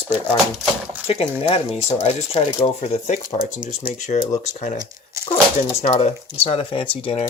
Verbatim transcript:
expert on chicken anatomy, so I just try to go for the thick parts and just make sure it looks kind of cooked and it's not a it's not a fancy dinner.